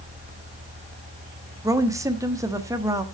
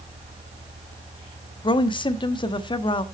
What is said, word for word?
Growing symptoms of a febrile